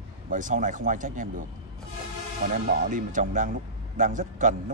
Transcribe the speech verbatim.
Bởi sau này không ai trách em được. Còn em bỏ đi mà chồng đang lúc đang rất cần